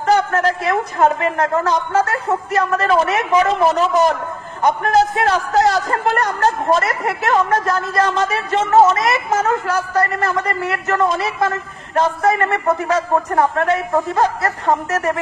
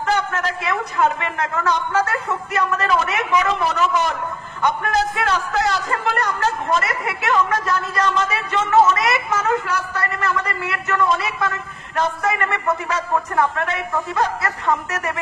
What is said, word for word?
আপনারা কেউ ছাড়বেন না, কারণ আপনাদের শক্তি আমাদের অনেক বড় মনোবল। আপনারা আজকে রাস্তায় আছেন বলে আমরা ঘরে থেকে আমরা জানি যে আমাদের জন্য অনেক মানুষ রাস্তায় নেমে, আমাদের মেয়ের জন্য অনেক মানুষ রাস্তায় নেমে প্রতিবাদ করছেন। আপনারা এই প্রতিবাদকে থামতে দেবেন।